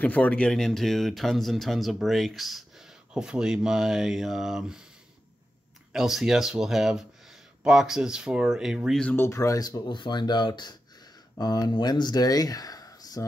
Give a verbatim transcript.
Looking forward to getting into tons and tons of breaks. Hopefully my um, L C S will have boxes for a reasonable price, but we'll find out on Wednesday. So